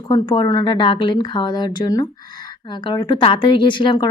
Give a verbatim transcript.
কিছুক্ষণ পর ওনারা ডাকলেন খাওয়া দাওয়ার জন্য, কারণ একটু তাড়াতাড়ি গিয়েছিলাম।